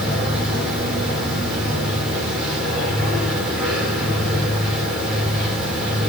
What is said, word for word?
(no speech)